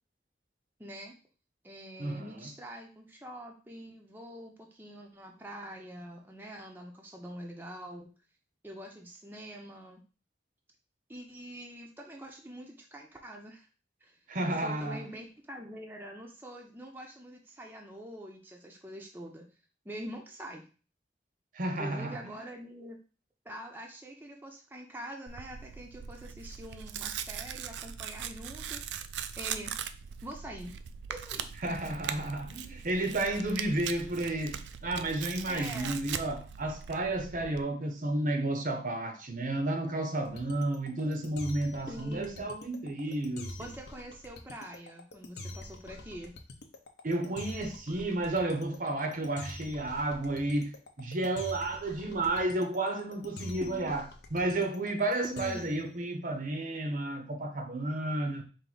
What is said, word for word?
né? É, me Uhum. distraio com shopping, vou um pouquinho na praia, né? Andar no calçadão é legal. Eu gosto de cinema e também gosto de muito de ficar em casa. Eu sou também bem caseira, não sou, não gosto muito de sair à noite, essas coisas todas. Meu irmão que sai. Inclusive agora ele tá, achei que ele fosse ficar em casa, né? Até que a gente fosse assistir um- uma série, acompanhar junto. Ele, vou sair. Ele tá indo viver por aí. Ah, mas eu imagino, É, e, ó, as praias cariocas são um negócio à parte, né? Andar no calçadão e toda essa movimentação deve ser sim. algo incrível, Você assim. conheceu praia quando você passou por aqui? Eu conheci, mas olha, eu vou falar que eu achei a água aí gelada demais, eu quase não consegui banhar. Mas eu fui em várias praias aí, eu fui em Ipanema, Copacabana,